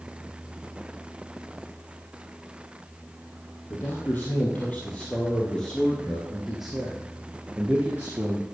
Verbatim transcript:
The doctor's hand touched the scar of the sword cut on Dick's head, and Dick explained